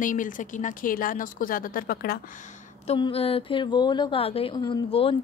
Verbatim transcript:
नहीं मिल सकी, ना खेला ना उसको ज़्यादातर पकड़ा। तो फिर वो लोग आ गए, उन वो